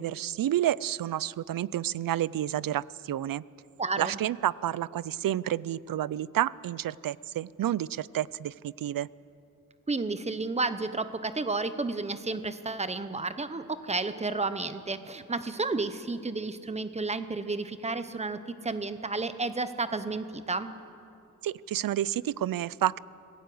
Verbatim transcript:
Reversibile sono assolutamente un segnale di esagerazione. La Chiaro. scienza parla quasi sempre di probabilità e incertezze, non di certezze definitive. Quindi se il linguaggio è troppo categorico bisogna sempre stare in guardia. Mm, ok, lo terrò a mente. Ma ci sono dei siti o degli strumenti online per verificare se una notizia ambientale è già stata smentita? Sì, ci sono dei siti come Fact